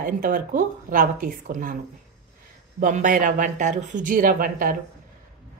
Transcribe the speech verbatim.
ఇంతవరకు రవ్వ తీసుకున్నాను. బొంబాయి రవ్వ అంటారు, సుజీ రవ్వ అంటారు.